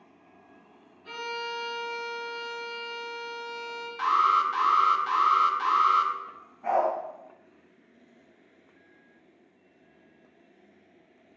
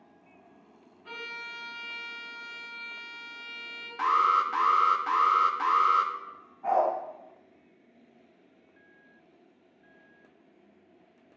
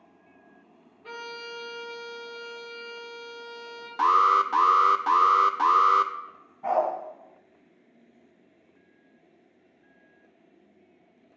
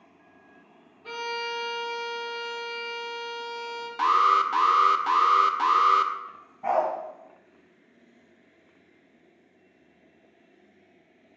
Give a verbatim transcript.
(no speech)